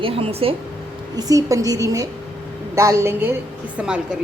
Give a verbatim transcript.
हम उसे इसी पंजीरी में डाल लेंगे, इस्तेमाल कर लेंगे।